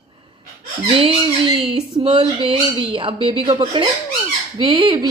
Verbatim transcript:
Baby, small baby. अब baby को पकड़े, बेबी।